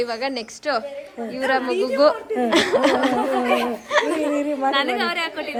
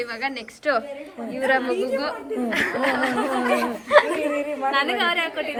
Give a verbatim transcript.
ಇವಾಗ ನೆಕ್ಸ್ಟ್ ಇವರ ಮಗುಗೂ ನನಗೆ ಅವ್ರು ಹಾಕೊಟ್ಟಿದ್ದಾರೆ